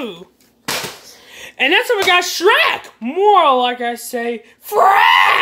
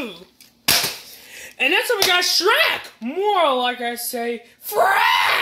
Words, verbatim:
And that's how we got Shrek. More like I say, Frack!